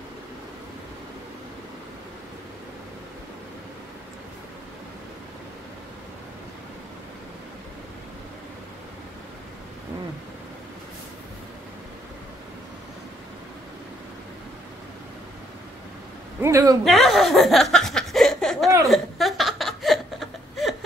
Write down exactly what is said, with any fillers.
Mm. Where?